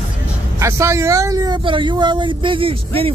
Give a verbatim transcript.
I saw you earlier, but you were already busy getting